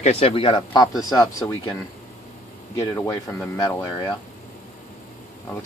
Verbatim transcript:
Like I said, we got to pop this up so we can get it away from the metal area.